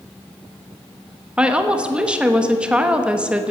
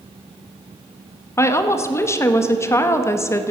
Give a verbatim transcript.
I almost wish I was a child, I said